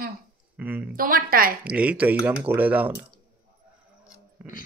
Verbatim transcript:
তোমারটায় এই তো এইরকম করে দাও না।